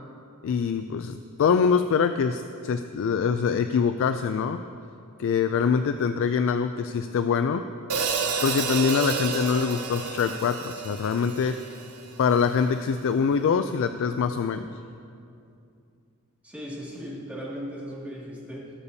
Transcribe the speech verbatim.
Y, pues, todo el mundo espera que s se est eh, o sea, equivocarse, ¿no? Que realmente te entreguen algo que sí esté bueno, porque también a la gente no le gustó Shrek cuatro, o sea, realmente para la gente existe uno y dos y la tres más o menos. Sí, sí, sí, literalmente es eso que dijiste.